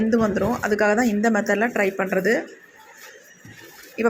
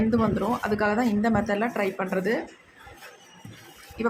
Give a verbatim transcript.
வெந்து வந்துடும். அதுக்காக தான் இந்த மெத்தடில் ட்ரை பண்ணுறது. இப்போ